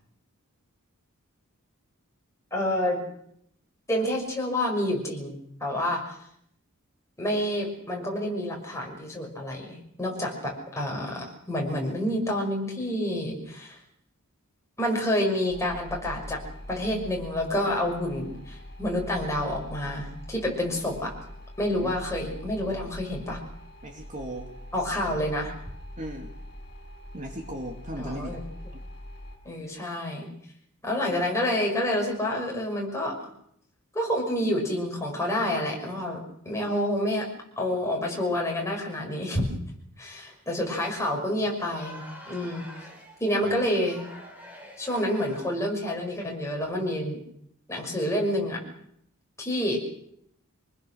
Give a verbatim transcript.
เออเจนแค่เชื่อว่ามีอยู่จริงแต่ว่าไม่มันก็ไม่ได้มีหลักฐานพิสูจน์อะไรนอกจากแบบเออเหมือนเหมือนมันมีตอนหนึ่งที่มันเคยมีการประกาศจากประเทศหนึ่งแล้วก็เอาหุ่นมนุษย์ต่างดาวออกมาที่แบบเป็นศพอะไม่รู้ว่าเคยไม่รู้ว่าดำเคยเห็นปะเม็กซิโกออกข่าวเลยนะอืมเม็กซิโกถ้ามันจะไม่ผิดเออใช่แล้วหลังจากนั้นก็เลยก็เลยรู้สึกว่าเออเออมันก็ก็คงมีอยู่จริงของเขาได้อะแหละก็ไม่เอาไม่เอาออกมาโชว์อะไรกันได้ขนาดนี้แต่สุดท้ายข่าวก็เงียบไปอืมทีนี้มันก็เลยช่วงนั้นเหมือนคนเริ่มแชร์เรื่องนี้กันเยอะแล้วมันมีหนังสือเล่มหนึ่งอะที่